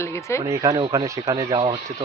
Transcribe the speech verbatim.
লেগেছে, মানে এখানে ওখানে সেখানে যাওয়া হচ্ছে তো।